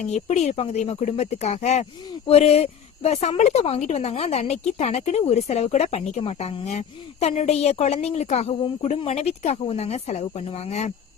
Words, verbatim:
எப்படி இருப்பாங்க தெரியுமா? குடும்பத்துக்காக ஒரு சம்பளத்தை வாங்கிட்டு வந்தாங்கன்னா அந்த அன்னைக்கு தனக்குன்னு ஒரு செலவு கூட பண்ணிக்க மாட்டாங்க. தன்னுடைய குழந்தைங்களுக்காகவும் குடும்ப மனைவிக்காகவும் தாங்க செலவு பண்ணுவாங்க.